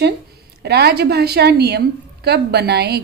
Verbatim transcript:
राजभाषा नियम कब बनाए